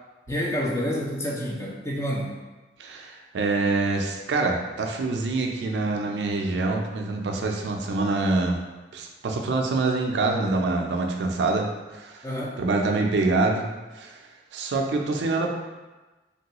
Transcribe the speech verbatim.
E aí, Carlos, beleza? Tudo certinho, cara. O que que manda? É, cara, tá friozinho aqui na, na minha região. Tô pensando em passar esse final de semana. Passar o final de semana em casa, né? Dar uma, dar uma descansada. O Aham. trabalho tá meio pegado. Só que eu tô sem nada.